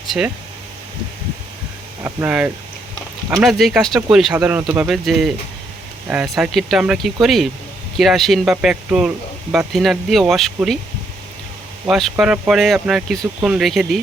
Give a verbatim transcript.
হচ্ছে আপনার আমরা যেই কাজটা করি সাধারণতভাবে যে সার্কিটটা আমরা কি করি কেরোসিন বা পেট্রোল বা থিনার দিয়ে ওয়াশ করি, ওয়াশ করার পরে আপনার কিছুক্ষণ রেখে দিই।